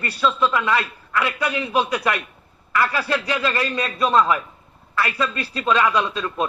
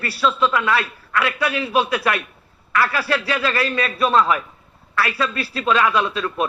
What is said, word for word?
বিশ্বস্ততা নাই। আরেকটা জিনিস বলতে চাই, আকাশের যে জায়গায় মেঘ জমা হয় আইসা বৃষ্টি পড়ে আদালতের উপর,